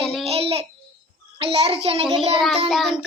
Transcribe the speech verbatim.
ಎಲ್ಲರೂ ಚೆನ್ನಾಗಿದ್ದೀರಾ ಅಂತ